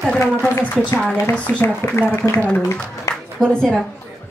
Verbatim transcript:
Cadrà una cosa speciale, adesso ce la, la racconterà lui. Buonasera.